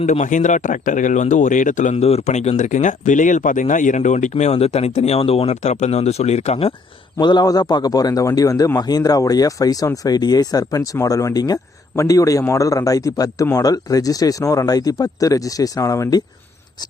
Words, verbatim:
ரெண்டு மஹிந்திரா டிராக்டர்கள் வந்து ஒரே இடத்துல வந்து விற்பனைக்கு வந்திருக்குங்க. விலைகள் பார்த்தீங்கன்னா இரண்டு வண்டிக்குமே வந்து தனித்தனியாக வந்து ஓனர் தரப்புலேருந்து வந்து சொல்லியிருக்காங்க. முதலாவதாக பார்க்க போகிற இந்த வண்டி வந்து மஹிந்திராவுடைய five seven five DA Sarpanch model வண்டிங்க. வண்டியுடைய மாடல் ரெண்டாயிரத்தி பத்து மாடல், ரெஜிஸ்ட்ரேஷனும் ரெண்டாயிரத்தி பத்து ரெஜிஸ்ட்ரேஷனான வண்டி.